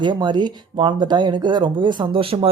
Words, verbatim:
அதே மாதிரி வாழ்ந்துட்டா எனக்கு ரொம்பவே சந்தோஷமாக